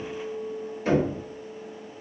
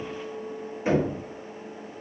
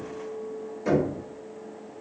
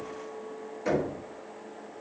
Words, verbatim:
(no speech)